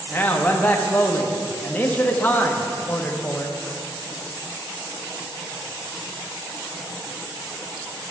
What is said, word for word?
Now run back slowly, an inch at a time, ordered Ford.